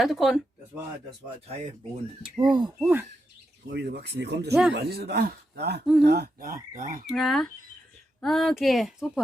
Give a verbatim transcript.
แล้วทุกคน Das war das war Thai Bohnen โอ้โห Mal wieder wachsen die kommt das schon siehst du da da da da da นะโอเค super